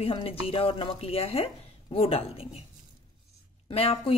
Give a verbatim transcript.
भी हमने जीरा और नमक लिया है वो डाल देंगे। मैं आपको